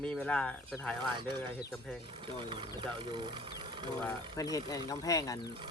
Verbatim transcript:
มีเวลาไปถ่ายเอาไว้เด้อเห็ดกำแพงโดยจะอยู่เพราะว่าเพิ่นเห็ดกำแพงกัน